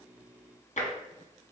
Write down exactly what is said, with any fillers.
(no speech)